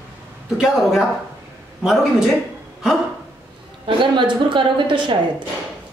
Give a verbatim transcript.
तो क्या करोगे आप? मारोगे मुझे? हाँ, अगर मजबूर करोगे तो शायद।